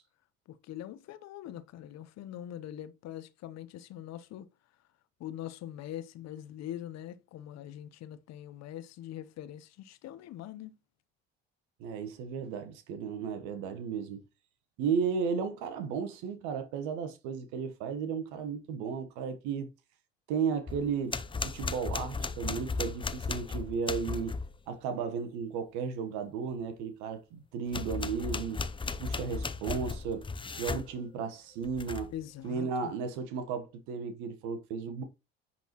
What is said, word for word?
Porque ele é um fenômeno, cara. Ele é um fenômeno. Ele é praticamente assim o nosso, o nosso Messi brasileiro, né? Como a Argentina tem o Messi de referência, a gente tem o Neymar, né? É, isso é verdade, isso querendo, ou não é verdade mesmo. E ele é um cara bom, sim, cara. Apesar das coisas que ele faz, ele é um cara muito bom. É um cara que tem aquele futebol arte também, que é difícil a gente ver aí, acaba vendo com qualquer jogador, né? Aquele cara que dribla mesmo, puxa a responsa, joga o time pra cima. Que nem Exato. na, nessa última Copa que tu teve, que ele falou que fez o,